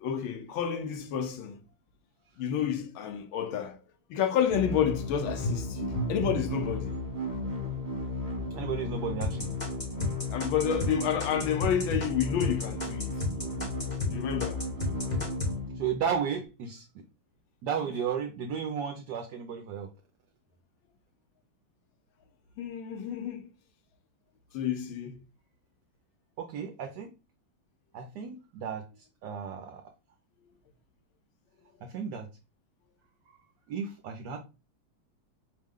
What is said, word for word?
Okay, calling this person, you know, is an order. You can call in anybody to just assist you. Anybody is nobody. Anybody is nobody actually. And because they, and, and they've already tell you, we know you can do it. Remember. So that way is that way they already they don't even want you to ask anybody for help. So you see. Okay, I think I think that uh I think that if I should have